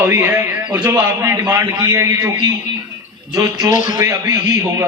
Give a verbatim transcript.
हुई है। और जो आपने डिमांड की है ये चौकी जो चौक पे अभी ही होगा